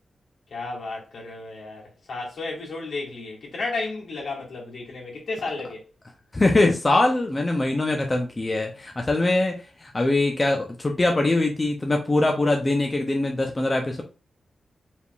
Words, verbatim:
क्या बात कर रहे हो यार, सात सौ एपिसोड देख लिए, कितना टाइम लगा मतलब देखने में, कितने साल लगे? साल मैंने महीनों में खत्म किया है असल में। अभी क्या छुट्टियां पड़ी हुई थी तो मैं पूरा पूरा दिन एक एक दिन में दस पंद्रह एपिसोड